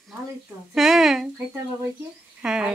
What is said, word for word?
ভালোই তো। হ্যাঁ খাইতে হবে কি? হ্যাঁ।